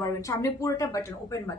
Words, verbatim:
পারবেন। সামনে পুরোটা বাটন, ওপেন বাটন।